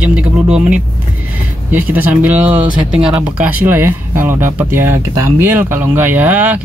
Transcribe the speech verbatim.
jam tiga puluh dua menit. Ya kita sambil setting arah Bekasi lah ya. Kalau dapat ya kita ambil, kalau enggak ya